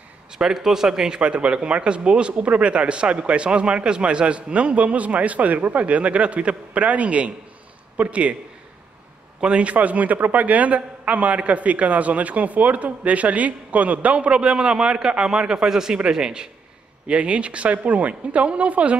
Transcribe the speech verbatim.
Espero que todos saibam que a gente vai trabalhar com marcas boas. O proprietário sabe quais são as marcas, mas nós não vamos mais fazer propaganda gratuita para ninguém. Por quê? Quando a gente faz muita propaganda, a marca fica na zona de conforto, deixa ali. Quando dá um problema na marca, a marca faz assim pra gente. E a gente que sai por ruim. Então não fazemos